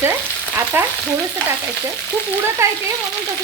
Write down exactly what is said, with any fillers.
आता थोडंसं टाकायचं. खूप उडत आहे ते म्हणून तसं